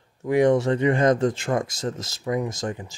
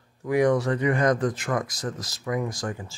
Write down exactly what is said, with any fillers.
wheels. I do have the truck set the springs so I can